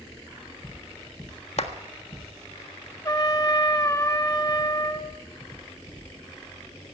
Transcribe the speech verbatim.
(no speech)